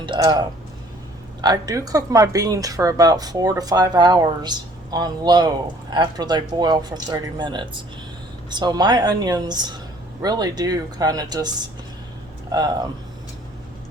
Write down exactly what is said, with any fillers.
And uh, I do cook my beans for about four to five hours on low after they boil for thirty minutes. So my onions really do kind of just um,